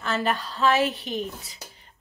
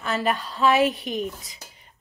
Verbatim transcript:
and a high heat